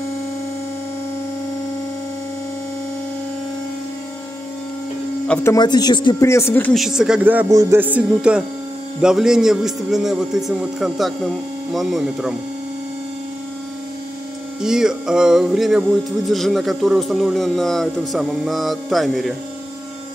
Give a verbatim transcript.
Автоматический пресс выключится, когда будет достигнуто давление, выставленное вот этим вот контактным манометром. И э, время будет выдержано, которое установлено на этом самом, на таймере.